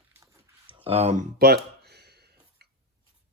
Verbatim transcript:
Um, but